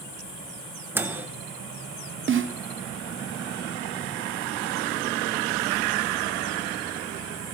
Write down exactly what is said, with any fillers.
(no speech)